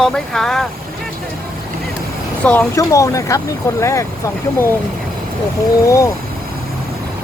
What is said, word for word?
รอไหมคะสองชั่วโมงนะครับนี่คนแรกสองชั่วโมงโอ้โห